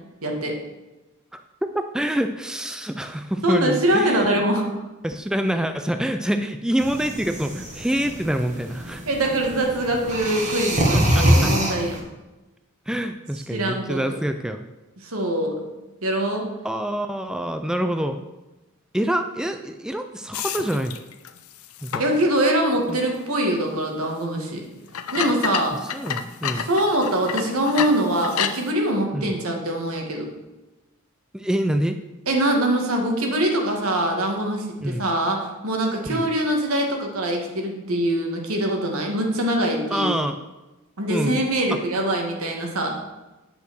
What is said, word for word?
やって。そんなん知らんけど、誰も。知らんな。さ、さ、いい問題っていうか、その、へーってなる問題な。え、だから雑学クイズの問題。確かに、めっちゃ雑学や。そう、やろう。あー、なるほど。エラ、え、エラって魚じゃないの？いやけどエラ持ってるっぽいよ、だからダンゴムシ。でもさ、そう、うん、そう思った私が思うのはゴキブリも持ってんちゃうって思うんやけど。え、なんで？え、な、あのさ、ゴキブリとかさ、ダンゴムシってさ、うん、もうなんか恐竜の時代とかから生きてるっていうの聞いたことない？むっちゃ長いっていう。で、生命力やばいみたいなさ、